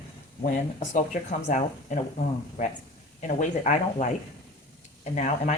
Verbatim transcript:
when a sculpture comes out in a, oh, rats, in a way that I don't like. And now, am I